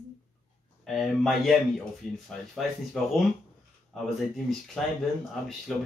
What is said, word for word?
Äh, Miami auf jeden Fall. Ich weiß nicht warum, aber seitdem ich klein bin, habe ich, glaube